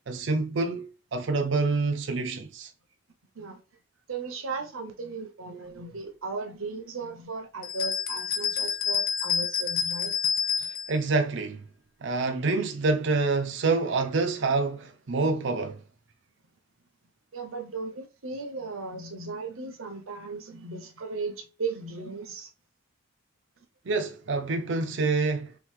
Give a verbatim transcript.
a simple, affordable solutions. Yeah. So we share something in common, okay? Our dreams are for others as much as for ourselves, right? Exactly. Uh, dreams that uh, serve others have more power. Yeah, but don't you feel uh, society sometimes discourage big dreams? Yes, uh, people say